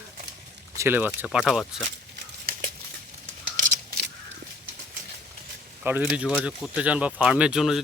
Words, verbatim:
ছেলে বাচ্চা, পাঠা বাচ্চা। কারো যদি যোগাযোগ করতে চান বা ফার্মের জন্য